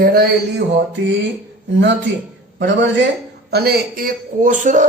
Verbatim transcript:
ઘેરાયેલી હોતી નથી, બરાબર છે। અને એ કોષરસ